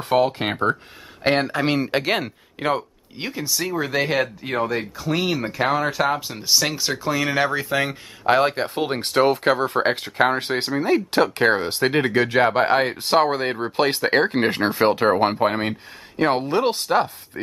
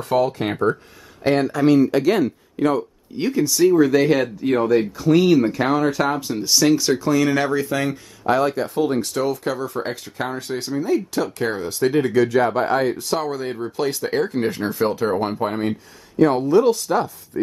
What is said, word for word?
fall camper. And, I mean, again, you know, you can see where they had, you know, they'd clean the countertops and the sinks are clean and everything. I like that folding stove cover for extra counter space. I mean, they took care of this. They did a good job. I, I saw where they had replaced the air conditioner filter at one point. I mean, you know, little stuff.